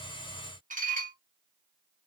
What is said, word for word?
(no speech)